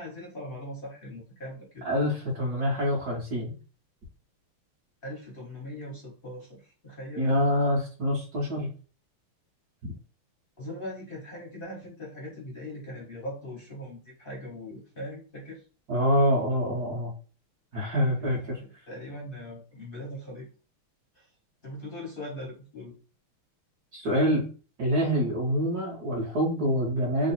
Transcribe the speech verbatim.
عايزين نطلع معلومة صح المتكاملة كده. ألف تمنمية حاجة وخمسين. ألف تمنمية وستاشر تخيل. يا ستمية وستاشر. أظن بقى دي كانت حاجة كده، عارف أنت الحاجات البدائية اللي كانوا بيغطوا وشهم دي بحاجة وفاهم فاكر؟ اه اه اه اه فاكر. تقريبا من بداية الخليقة. أنت كنت بتقول السؤال ده اللي كنت بتقوله. السؤال إله الأمومة والحب والجمال